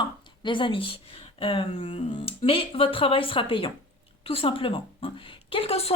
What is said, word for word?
les amis. Euh, mais votre travail sera payant, tout simplement. Hein. Quel que soit